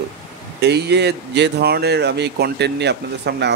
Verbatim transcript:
এই যে যে ধরনের আমি কন্টেন্ট নিয়ে আপনাদের সামনে